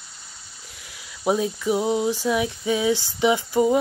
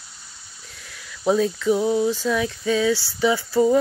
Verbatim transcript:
Well, it goes like this, the four